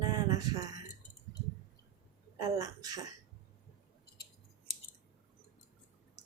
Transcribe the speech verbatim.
หน้านะคะด้านหลังค่ะ